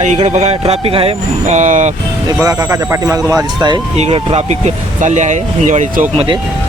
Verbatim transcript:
इकडे बघा ट्रॅफिक आहे, बघा काकाच्या पाठीमागे तुम्हाला दिसत आहे. इकडे ट्रॅफिक चालले आहे हिंजेवाडी चौकमध्ये.